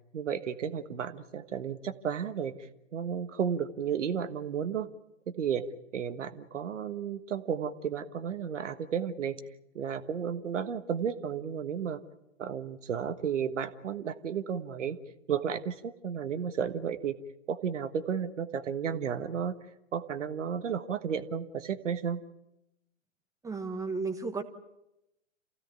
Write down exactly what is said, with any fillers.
Như vậy thì kế hoạch của bạn nó sẽ trở nên chắp vá rồi nó không được như ý bạn mong muốn, đúng không? Thế thì, ờ, bạn có trong cuộc họp thì bạn có nói rằng là, à, cái kế hoạch này là cũng cũng đã rất là tâm huyết rồi, nhưng mà nếu mà, ờ, sửa thì bạn có đặt những cái câu hỏi ngược lại với sếp xem là nếu mà sửa như vậy thì có khi nào cái kế hoạch nó trở thành nham nhở, nó có khả năng nó rất là khó thực hiện không? Và sếp nói sao? Ờ, mình không có